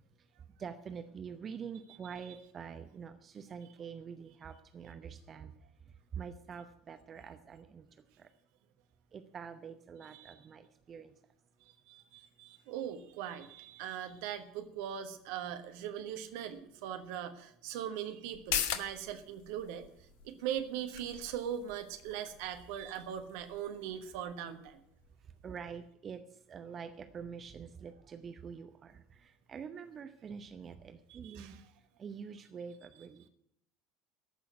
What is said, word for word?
Definitely, reading Quiet by you know Susan Cain really helped me understand myself better as an introvert. It validates a lot of my experiences. Oh, quite. Uh, that book was uh, revolutionary for uh, so many people, myself included. It made me feel so much less awkward about my own need for downtime. Right, it's uh, like a permission slip to be who you are. I remember finishing it and feeling a huge wave of relief.